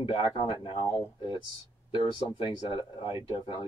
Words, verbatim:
back on it now, it's there were some things that I definitely